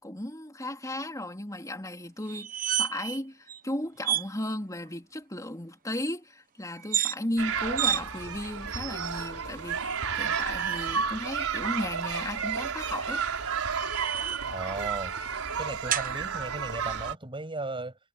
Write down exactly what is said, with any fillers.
Cũng khá khá rồi nhưng mà dạo này thì tôi phải chú trọng hơn về việc chất lượng một tí, là tôi phải nghiên cứu và đọc review khá là nhiều, tại vì hiện tại thì tôi thấy kiểu nhà nhà ai cũng có khóa học ấy. Ồ, cái này tôi không biết nha, cái này nghe bà nói tôi mới uh,